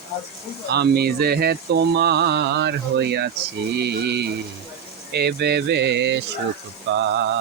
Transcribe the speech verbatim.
আমি যে তোমার হইয়াছি এ ভেবে সুখ পা